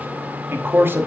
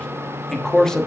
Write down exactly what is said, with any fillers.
In course of